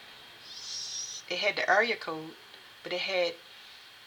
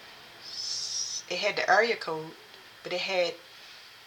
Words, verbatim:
it had the area code, but it had